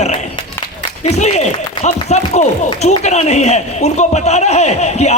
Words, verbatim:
कर रहे हैं। इसलिए हम सबको चूकना नहीं है, उनको बताना है कि